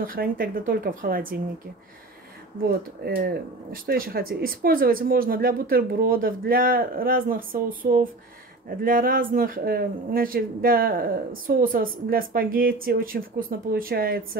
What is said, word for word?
Хранить тогда только в холодильнике. Вот. Что еще хотите? Использовать можно для бутербродов, для разных соусов, для разных, значит, для соуса, для спагетти очень вкусно получается.